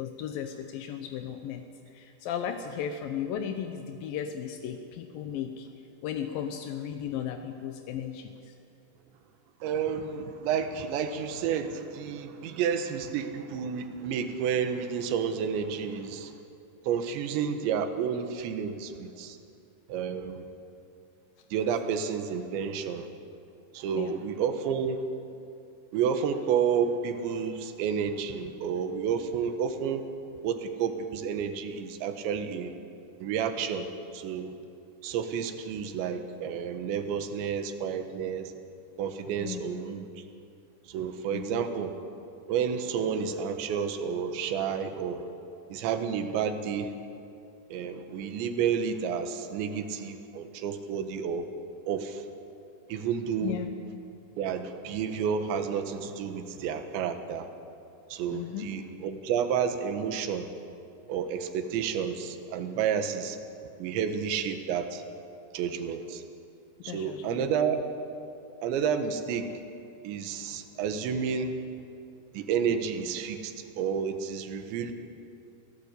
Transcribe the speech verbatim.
those expectations were not met. So I'd like to hear from you. What do you think is the biggest mistake people make when it comes to reading other people's energies? Um, like like you said, the biggest mistake people re- make when reading someone's energy is confusing their own feelings with um, the other person's intention. So Yeah. we often we often call people's energy, or we often often what we call people's energy is actually a reaction to surface clues like um, nervousness, quietness, confidence, or mood. So, for example, when someone is anxious or shy or is having a bad day, um, we label it as negative, untrustworthy, or off, even Yeah. though their behavior has nothing to do with their character. So the observer's emotion or expectations and biases will heavily shape that judgment. That's So just right. another another mistake is assuming the energy is fixed or it is revealed